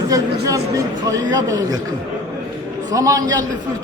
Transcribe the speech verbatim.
Güzel bir kayıya benziyor. Yakın. Zaman geldi fırtına.